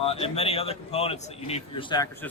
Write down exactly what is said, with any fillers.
uh, and many other components that you need for your stacker system.